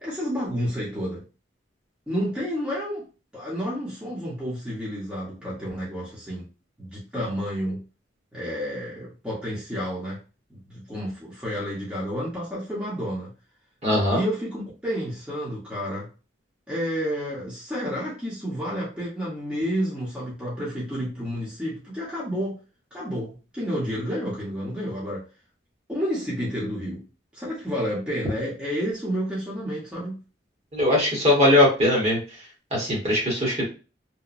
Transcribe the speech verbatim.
Essas bagunças aí toda. Não tem, não é um, nós não somos um povo civilizado para ter um negócio assim de tamanho é, potencial, né? Como foi a Lady Gaga. O ano passado foi Madonna. E Aham. eu fico pensando, cara, é, será que isso vale a pena mesmo, sabe, para a prefeitura e para o município? Porque acabou, acabou. Quem ganhou dinheiro ganhou, quem não ganhou, não ganhou. Agora, o município inteiro do Rio, será que vale a pena? É, é esse o meu questionamento, sabe? Eu acho que só valeu a pena mesmo. Assim, para as pessoas que